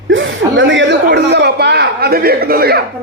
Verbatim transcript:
ನನಗೆ ಎದು ಕೊಡುದಿಲ್ಲ ಪಾಪ, ಅದು ಬೇಕು ನನಗ.